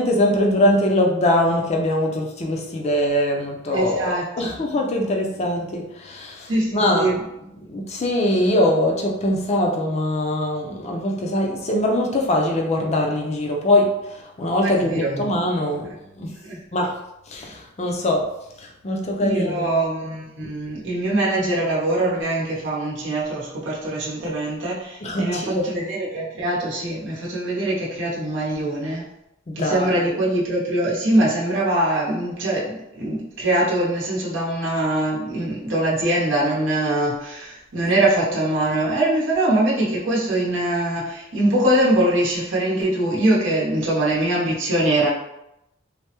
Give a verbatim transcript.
Sempre durante il lockdown che abbiamo avuto tutte queste idee molto, Esatto. molto interessanti. Sì, sì, sì. Ma sì, io ci ho pensato, ma a volte, sai, sembra molto facile guardarli in giro, poi una Ma volta è che metto vero. mano, ma non so, molto carino. Io, mm, il mio manager a lavoro, lui anche fa uncinetto, l'ho scoperto recentemente, e mi ha Oddio, fatto vedere che ha creato, sì, mi ha fatto vedere che ha creato un maglione che sembra dai. di quelli proprio, sì, ma sembrava, mm, cioè, mm, creato nel senso da una, mm, da un'azienda, non, eh, non era fatto a mano. E mi fa, no, ma vedi che questo in, eh, in poco tempo lo riesci a fare anche tu. Io che, insomma, le mie ambizioni erano